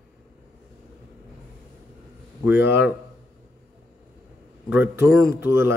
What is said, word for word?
We are returned to the